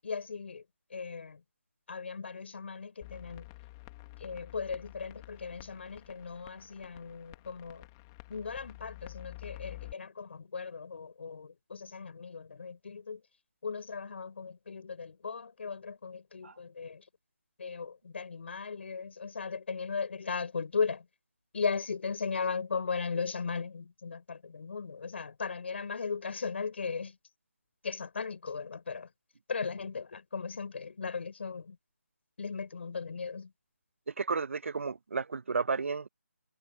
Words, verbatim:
y así, eh, habían varios chamanes que tenían eh, poderes diferentes porque habían chamanes que no hacían como, no eran pactos, sino que er- eran como acuerdos o, o, o se hacían amigos de los espíritus. Unos trabajaban con espíritus del bosque, otros con espíritus de, de, de animales, o sea, dependiendo de, de cada cultura. Y así te enseñaban cómo eran los chamanes en distintas partes del mundo. O sea, para mí era más educacional que, que satánico, ¿verdad? Pero, pero la gente, va, como siempre, la religión les mete un montón de miedo. Es que acuérdate que como las culturas varían,